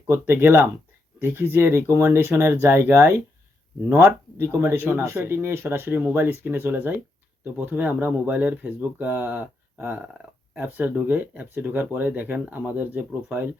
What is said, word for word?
করতে গেলাম, দেখি যে রিকমেন্ডেশনের জায়গায় নট রিকমেন্ডেশন আছে। বিষয়টি নিয়ে সরাসরি মোবাইল স্ক্রিনে চলে যাই। তো প্রথমে আমরা মোবাইলের ফেসবুক অ্যাপসে ঢুকে অ্যাপসে ঢোকার পরে দেখেন আমাদের যে প্রোফাইল